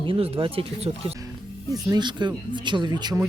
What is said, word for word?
мінус двадцять відсотків. І знижка в чоловічому